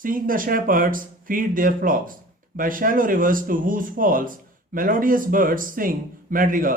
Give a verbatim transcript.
Seeing the shepherds feed their flocks. By shallow rivers to whose falls melodious birds sing madrigals.